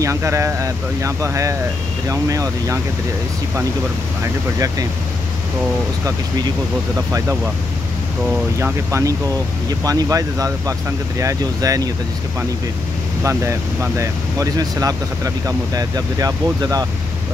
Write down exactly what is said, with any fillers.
यहाँ का यहाँ पर है दरियाओं में, और यहाँ के इसी पानी के ऊपर हाइड्रो प्रोजेक्ट हैं, तो उसका कश्मीरी को बहुत ज़्यादा फ़ायदा हुआ। तो यहाँ के पानी को, ये पानी वाहिद पाकिस्तान का दरिया है जो ज़ाया नहीं होता, जिसके पानी पे बंद है बंद है और इसमें सैलाब का ख़तरा भी कम होता है। जब दरिया बहुत ज़्यादा